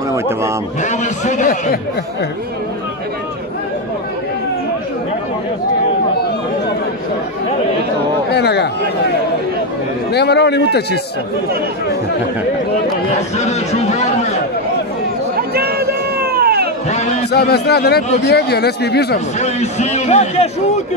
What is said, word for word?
Nemojte vám. Eno ga. Ne mora oni uteći se. Sad me strane ne pobjedio, ne smije bježati.